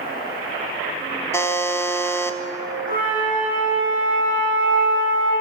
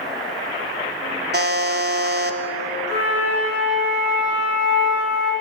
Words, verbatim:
(no speech)